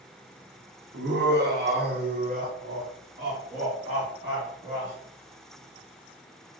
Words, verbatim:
(no speech)